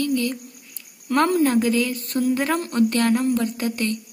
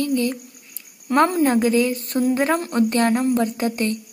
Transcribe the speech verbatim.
मम नगरे सुन्दरम् उद्यानं वर्तते।